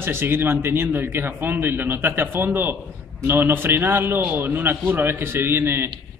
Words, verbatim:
Seguir manteniendo el que es a fondo y lo notaste a fondo, no, no frenarlo, en una curva ves que se viene